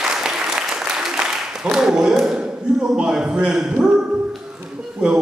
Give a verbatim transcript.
Hello, Ed. You know my friend Bert? Well,